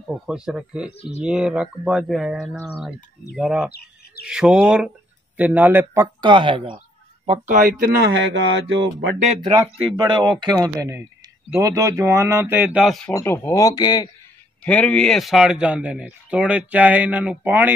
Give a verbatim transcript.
को खुश रखे। ये रकबा जो है ना ज़रा शोर ते नाले पक्का हैगा, पक्का इतना हैगा जो बड़े दरख्त ही बड़े औखे होंदे ने, दो दो जवाना ते दस फुट हो के फिर भी ये सड़ जाते ने। थोड़े चाहे इन्हों पानी